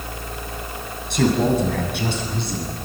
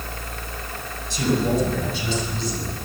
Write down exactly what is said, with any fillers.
Sir Walter had just risen.